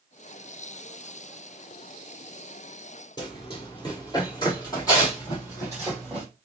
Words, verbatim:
(no speech)